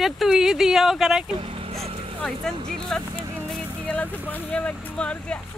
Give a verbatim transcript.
तू ही दिया वो करा के ऐसा जिल्लत के जिंदगी जियला से बढ़िया बाकी मर गया।